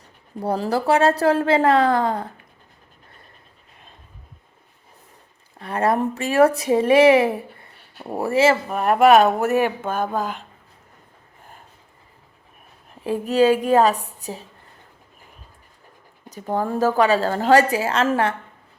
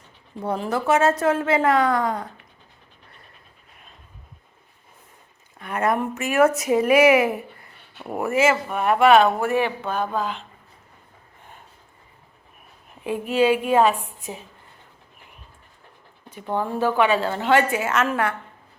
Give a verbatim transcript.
বন্ধ করা চলবে না। আরামপ্রিয় ছেলে, ওরে বাবা ওরে বাবা, এগিয়ে এগিয়ে আসছে, যে বন্ধ করা যাবে না। হয়েছে, আর না।